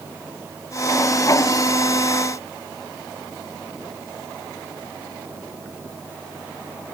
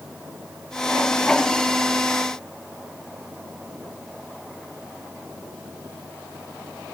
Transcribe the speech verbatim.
(no speech)